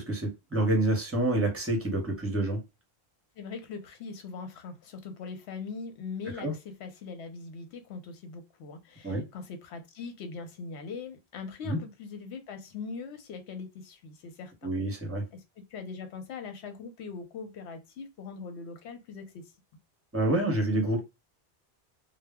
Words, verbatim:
que c'est l'organisation et l'accès qui bloquent le plus de gens? C'est vrai que le prix est souvent un frein, surtout pour les familles, mais D'accord. l'accès facile et la visibilité comptent aussi beaucoup, hein. Oui. Quand c'est pratique et bien signalé, un prix un Mmh. peu plus élevé passe mieux si la qualité suit, c'est certain. Oui, c'est vrai. Est-ce que tu as déjà pensé à l'achat groupé ou aux coopératives pour rendre le local plus accessible? Bah, ouais, hein, j'ai vu des groupes